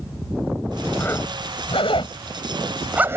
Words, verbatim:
(no speech)